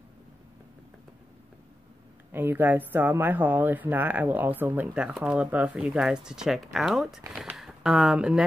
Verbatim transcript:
And you guys saw my haul. If not, I will also link that haul above for you guys to check out. Um, and